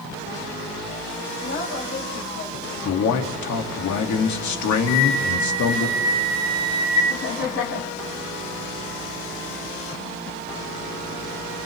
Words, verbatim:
The white-topped wagons strained and stumbled.